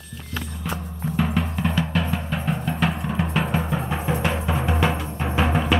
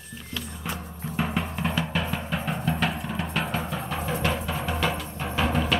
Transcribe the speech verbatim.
(no speech)